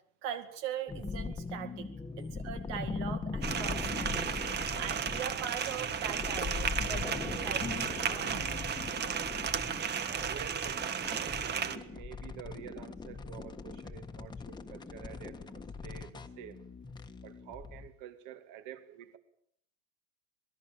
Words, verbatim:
culture isn't static, it's a dialogue across time, and we are part of that dialogue, whether we like it or not. Maybe the real answer to our question is not should culture adapt or stay the same, but how can culture adapt with